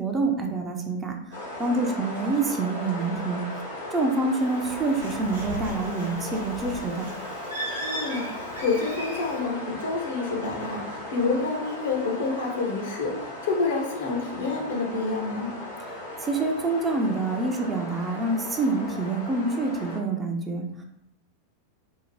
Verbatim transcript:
活动来表达情感，帮助成员一起面对难题。这种方式呢，确实是能够带来勇气和支持的。嗯，有些宗教呢，很重视艺术表达，比如用音乐和绘画做仪式，这会让信仰体验变得不一样吗？其实宗教里的艺术表达让信仰体验更具体、更有感觉。